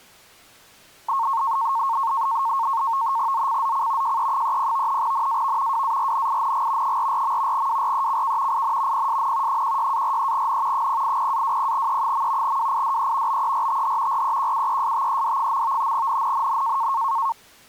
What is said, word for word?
(no speech)